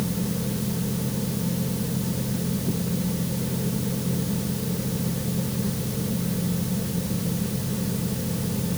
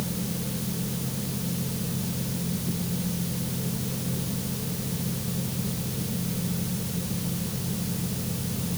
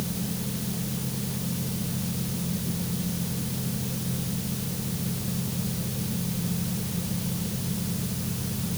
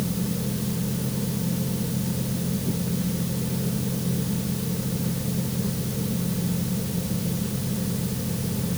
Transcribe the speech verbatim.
(no speech)